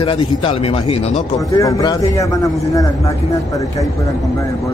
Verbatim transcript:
Será digital, me imagino, ¿no? Com comprar. Ya van a funcionar las máquinas para que ahí puedan comprar el boleto.